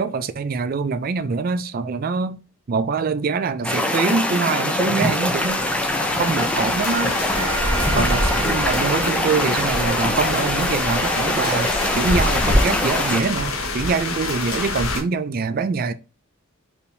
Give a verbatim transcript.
chốt vào xây nhà luôn, là mấy năm nữa nó sợ là nó một là lên giá là là sẽ phí, thứ hai nó xuống giá nó không được ổn lắm. Còn sau này mới chung cư thì sau này là không phải những cái nào ở còn chuyển giao là con rất dễ dễ mà chuyển giao chung cư thì dễ, chứ còn chuyển giao nhà bán nhà